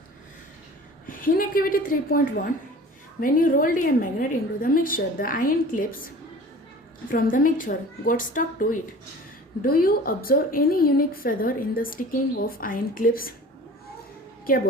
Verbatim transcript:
In activity three point one, when you rolled a magnet into the mixture, the iron clips from the mixture got stuck to it. Do you observe any unique feather in the sticking of iron clips? क्या